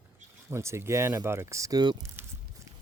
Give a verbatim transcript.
Once again, about a scoop.